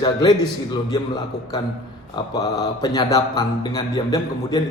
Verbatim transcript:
Gladys gitu loh, dia melakukan apa penyadapan dengan diam-diam kemudian